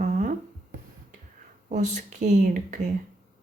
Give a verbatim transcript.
А, оскільки